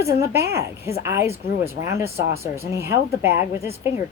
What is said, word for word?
was in the bag. His eyes grew as round as saucers, and he held the bag with his fingertips.